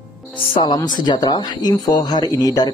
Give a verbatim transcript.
Salam sejahtera, info hari ini dari